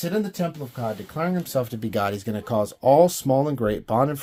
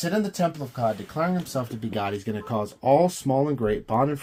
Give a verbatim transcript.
sit in the temple of God, declaring himself to be God. He's going to cause all, small and great, bond and